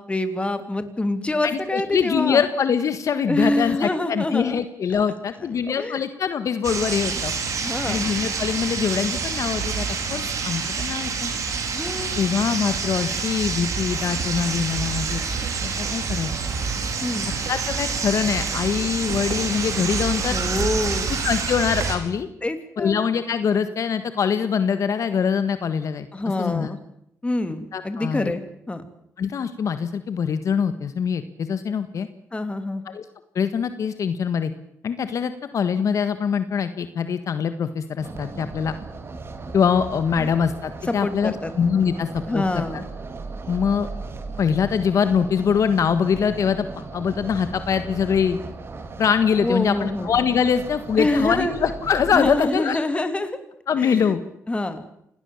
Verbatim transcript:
बापरे बाप! मग तुमची आणि अवस्था काय होती स्पेशली तेव्हा? ज्युनियर कॉलेजेसच्या विद्यार्थ्यांसाठी त्यांनी हे केलं होतं, की ज्युनियर कॉलेजच्या नोटीस बोर्डवर हे होतं आणि हां. ज्युनियर कॉलेजमध्ये जेवढ्यांची पण नाव होती त्यात ऑफ कोर्स आमचं पण नाव होतं. तेव्हा मात्र अशी भीती दाटून आली ना म्हणजे आता काय करायचं? हं. आत्ताचं काही खरं नाही. आई-वडील म्हणजे घरी जाऊन तर हो. खूप हशी होणार आपली. तेच पहिला तर. म्हणजे काय गरज काय नाही तर कॉलेजच बंद करा, काय गरजच नाही कॉलेजला जायची असंच होणार. हां. हं. आता अगदी खरं आहे. हां. आणि ना असे माझ्यासारखे बरेच जण होते. असं मी एकटेच असे नव्हते हां, हां, हां. आणि सगळेजण तेच टेन्शनमध्ये आणि त्यातल्या त्यात ना कॉलेजमध्ये असं आपण म्हणतो ना, की एखादे चांगले प्रोफेसर असतात ते आपल्याला किंवा अ, मॅडम असतात, की ते सपोर्ट आपल्याला करतात. समजून घेतात, सपोर्ट करतात. हां. मग पहिला तर जेव्हा नोटीस बोर्डवर नाव बघितलं तेव्हा तर पा बोलतात ना हातापायातली सगळी प्राण गेले होते. हो, म्हणजे हो, आपण हो. हवा निघाली असते ना, फुग्याची हवा निघाली असं वाटत होतं, आता मेलो. हां.